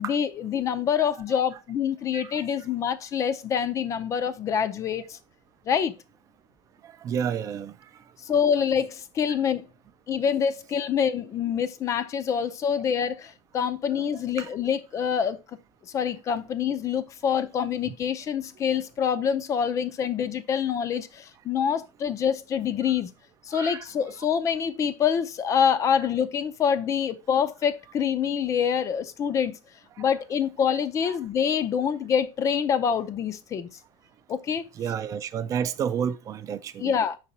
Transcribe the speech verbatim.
the the number of jobs being created is much less than the number of graduates, right? Yeah, yeah, yeah. So like skill mi- even the skill mi- mismatch is also there. Companies li- like uh, c- sorry companies look for communication skills, problem solvings, and digital knowledge, not just degrees. So like so, so many peoples uh, are looking for the perfect creamy layer students, but in colleges they don't get trained about these things. Okay. Yeah, yeah, sure. That's the whole point, actually. Yeah.